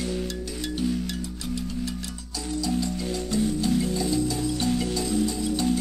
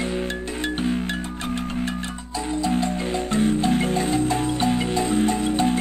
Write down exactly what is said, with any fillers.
(no speech)